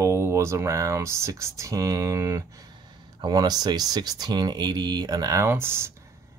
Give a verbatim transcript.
gold was around sixteen, I want to say sixteen eighty an ounce.